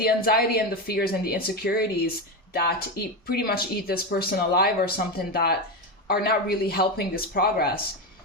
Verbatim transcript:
the anxiety and the fears and the insecurities that eat, pretty much eat this person alive or something that are not really helping this progress.